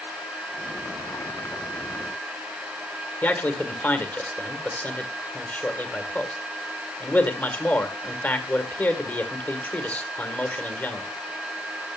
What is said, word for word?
He actually couldn't find it just then, but sent it home shortly by post, and with it much more, in fact what appeared to be a complete treatise on motion in general.